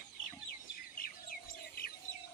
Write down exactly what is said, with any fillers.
(no speech)